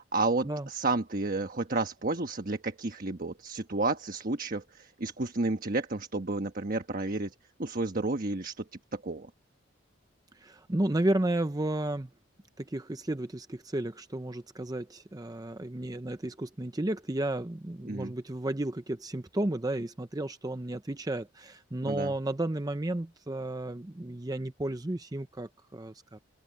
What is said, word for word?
А вот Да. сам ты, э, хоть раз пользовался для каких-либо вот ситуаций, случаев искусственным интеллектом, чтобы, например, проверить, ну, свое здоровье или что-то типа такого? Ну, наверное, в таких исследовательских целях, что может сказать, а, мне на это искусственный интеллект, я, м, может Мгм. быть, вводил какие-то симптомы, да, и смотрел, что он мне отвечает. Ну да. Но на данный момент, а, я не пользуюсь им как, а, скажем